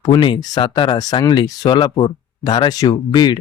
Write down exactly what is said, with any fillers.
Pune, Satara, Sangli, Solapur, Dharashiv, Beed